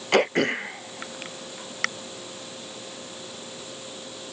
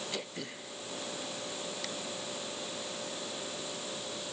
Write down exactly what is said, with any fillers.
(no speech)